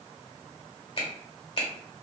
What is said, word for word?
(no speech)